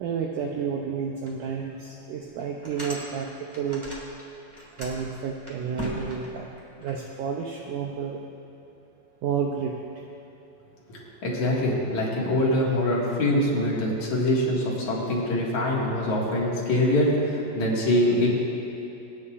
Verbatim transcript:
I know exactly what you mean. Sometimes a slightly more practical ground effect can have an impact. Less polish, more, gr- more grit. Exactly, like in older horror films where the suggestions of something terrifying was often scarier than seeing it.